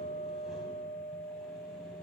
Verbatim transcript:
(no speech)